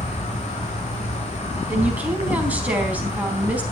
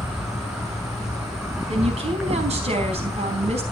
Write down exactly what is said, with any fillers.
Then you came downstairs and found Miss